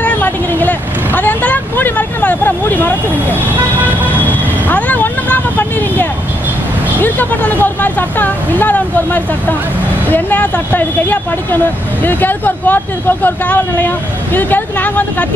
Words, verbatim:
மாட்டேங்கிறீங்களே அதை எந்த அளவுக்கு மூடி மறைக்கணும் அதை அப்புறம் மூடி மறைச்சிருங்க. அதெல்லாம் ஒன்றும் இல்லாமல் பண்ணிடுறீங்க. இருக்கப்பட்டவனுக்கு ஒரு மாதிரி சட்டம், இல்லாதவனுக்கு ஒரு மாதிரி சட்டம். இது என்னையா சட்டம்? இதுக்கு எதையா படிக்கணும்? இதுக்கு எதுக்கு ஒரு கோர்ட், இதுக்கு ஒரு காவல் நிலையம், இதுக்கு எதுக்கு நாங்கள் வந்து கட்டி